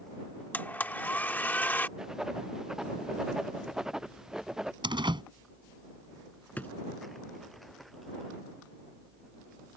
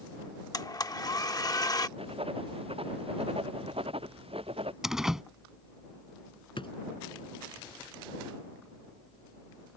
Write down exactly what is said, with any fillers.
(no speech)